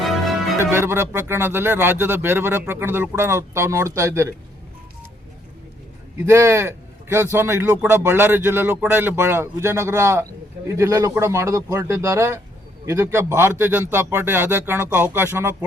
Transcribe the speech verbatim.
ಬೇರೆ ಬೇರೆ ಪ್ರಕರಣದಲ್ಲಿ ರಾಜ್ಯದ ಬೇರೆ ಬೇರೆ ಪ್ರಕರಣದಲ್ಲೂ ಕೂಡ ನಾವು ತಾವು ನೋಡ್ತಾ ಇದ್ದೇವೆ. ಇದೇ ಕೆಲಸವನ್ನು ಇಲ್ಲೂ ಕೂಡ ಬಳ್ಳಾರಿ ಜಿಲ್ಲೆಯಲ್ಲೂ ಕೂಡ ಇಲ್ಲಿ ವಿಜಯನಗರ ಈ ಜಿಲ್ಲೆಯಲ್ಲೂ ಕೂಡ ಮಾಡೋದಕ್ಕೆ ಹೊರಟಿದ್ದಾರೆ. ಇದಕ್ಕೆ ಭಾರತೀಯ ಜನತಾ ಪಾರ್ಟಿ ಯಾವುದೇ ಕಾರಣಕ್ಕೂ ಅವಕಾಶವನ್ನು